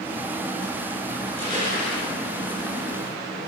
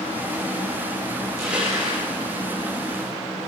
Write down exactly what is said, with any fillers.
(no speech)